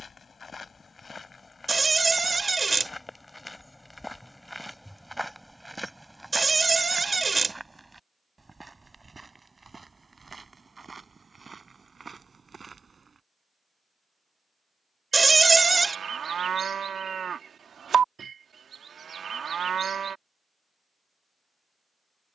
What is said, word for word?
(no speech)